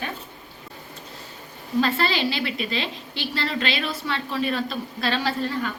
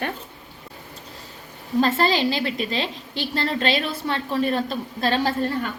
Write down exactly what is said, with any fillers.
ಮಸಾಲೆ ಎಣ್ಣೆ ಬಿಟ್ಟಿದೆ. ಈಗ ನಾನು ಡ್ರೈ ರೋಸ್ಟ್ ಮಾಡ್ಕೊಂಡಿರೋಂಥ ಗರಂ ಮಸಾಲೆನ ಹಾಕಿ